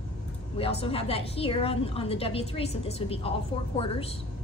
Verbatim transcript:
We also have that here on, on the W three, so this would be all four quarters.